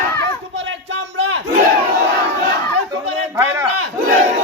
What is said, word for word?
সুপারের চামড়া